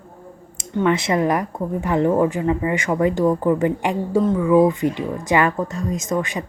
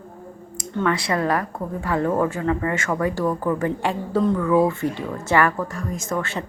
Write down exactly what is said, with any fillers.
মাশাল্লাহ খুবই ভালো, ওর জন্য আপনারা সবাই দোয়া করবেন। একদম রো ভিডিও, যা কথা হয়েছে ওর সাথে